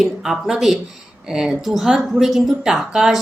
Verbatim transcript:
আপনাদের দুহাত ভরে কিন্তু টাকা